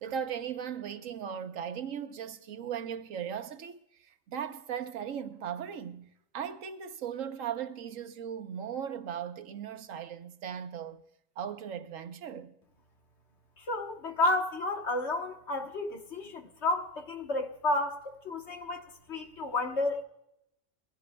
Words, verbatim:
without anyone waiting or guiding you, just you and your curiosity. That felt very empowering. I think the solo travel teaches you more about the inner silence than the outer adventure. True, because you are alone, every decision from picking breakfast to choosing which street to wander